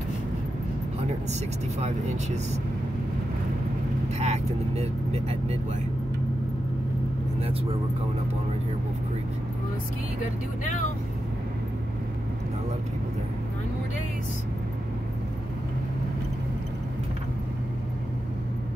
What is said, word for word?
one hundred sixty-five inches packed in the mid, mid at Midway. And that's where we're going up on right here, Wolf Creek. You want to ski, you got to do it now. Not a lot of people there. Nine more days.